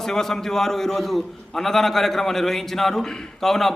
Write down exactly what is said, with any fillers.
సేవా సమితి వారు ఈరోజు అన్నదాన కార్యక్రమం నిర్వహించినారు. కావున